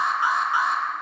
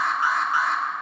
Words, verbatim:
(no speech)